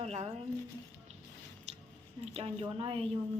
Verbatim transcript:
lỡ cho anh vô nói vô